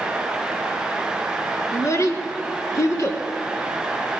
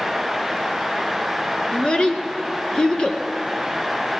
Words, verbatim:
Ready? Here we go.